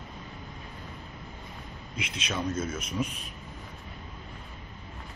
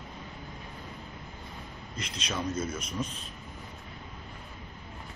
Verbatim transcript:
ihtişamı görüyorsunuz.